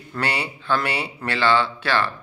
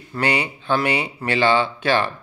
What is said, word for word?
में हमें मिला क्या?